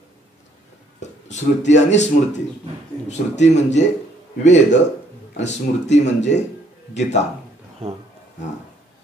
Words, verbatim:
श्रुती आणि स्मृती. श्रुती म्हणजे वेद आणि स्मृती म्हणजे गीता. हा